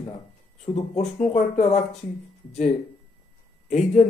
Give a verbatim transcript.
না, শুধু প্রশ্ন কয়েকটা রাখছি যে এই যে